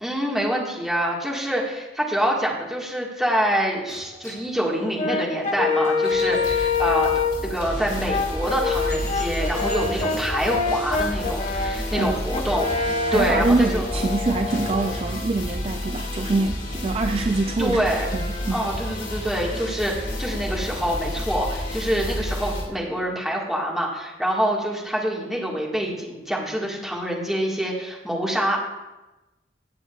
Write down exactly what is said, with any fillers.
嗯，没问题啊。就是它主要讲的就是在就是一九零零那个年代嘛，就是呃这个在美国的唐人街，然后有那种排华的那种那种活动，对，然后那种情绪还挺高的时候，那个年代对吧？九十年，就二十世纪初。对，哦，对对对对对，就是就是那个时候，没错，就是那个时候美国人排华嘛，然后就是他就以那个为背景，讲述的是唐人街一些谋杀。